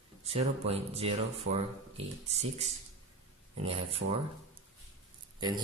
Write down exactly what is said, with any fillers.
zero point zero four eight six, and I have four.